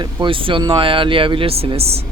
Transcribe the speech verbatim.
pozisyonunu ayarlayabilirsiniz.